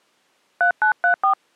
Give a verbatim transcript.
(no speech)